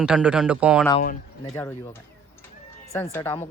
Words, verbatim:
ઠંડો ઠંડો પવન આવે નજારો જુઓ ભાઈ સનસેટ અમુક